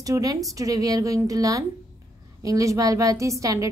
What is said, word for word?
Students, today we are going to learn English Balbharati Standard